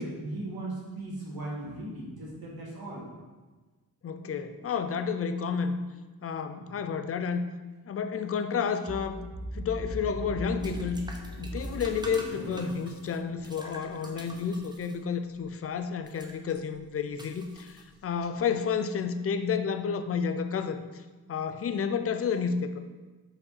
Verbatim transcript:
He wants peace while reading. Just that, that's all. Okay. Oh, that is very common. Um, I've heard that. And uh, but in contrast, uh, if you talk if you talk about young people, they would anyways prefer news channels or, or online news. Okay, because it's too fast and can be consumed very easily. Uh, for for instance, take the example of my younger cousin. Uh, he never touches a newspaper.